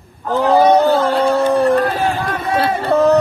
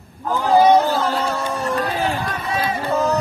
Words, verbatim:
Oh!